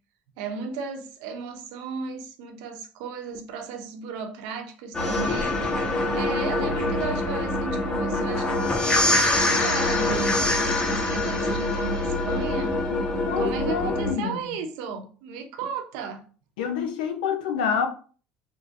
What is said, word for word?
É muitas emoções, muitas coisas, processos burocráticos também. É, eu lembro que da última vez que a gente conversou, acho que você tinha me contado desse, desse negócio de entrar na Espanha. Como é que Pois aconteceu é. isso? Me conta. Eu deixei Portugal